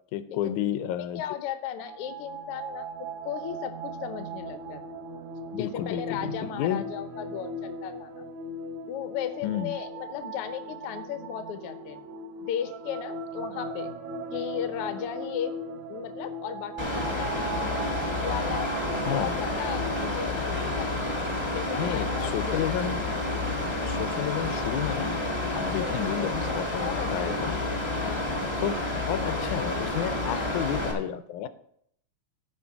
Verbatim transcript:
कि कोई लेकिन भी अ, इसमें क्या हो ज- जाता है ना, एक इंसान ना खुद को ही सब कुछ समझने लग जाता है। जैसे बिल्कुल पहले बिल्कुल राजा बिल्कुल ये। महाराजाओं का दौर चलता था ना, वो वैसे हम्म। में मतलब जाने के चांसेस बहुत हो जाते हैं देश के ना, वहां पे कि राजा ही एक मतलब और बाकी सब ये वाला बहुत हाँ। ज्यादा मुझे दिक्कत आती है। जैसे नहीं, हमारे यहाँ पे सोशलिज्म सोशलिज्म शुरू में ना, आप देखेंगे जब बहुत स्टार्टिंग में आता है एकदम, हाँ तो बहुत अच्छा है। उसमें आपको हाँ ये कहा जाता है